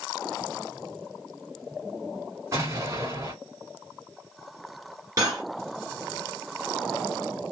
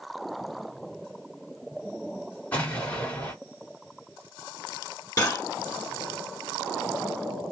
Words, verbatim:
(no speech)